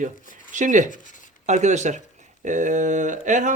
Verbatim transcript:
Şimdi arkadaşlar Erhan